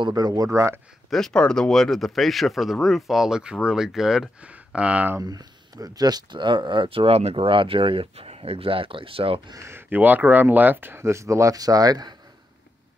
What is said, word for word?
A little bit of wood rot. This part of the wood, the fascia for the roof, all looks really good. Um, just uh, it's around the garage area exactly. So you walk around left. This is the left side.